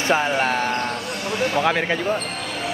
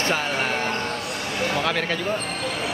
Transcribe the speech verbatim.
Salah. Mau ke Amerika juga?